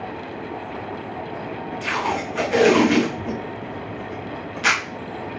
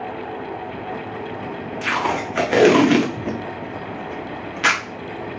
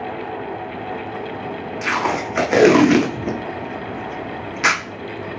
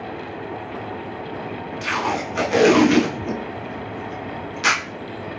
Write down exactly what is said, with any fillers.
(no speech)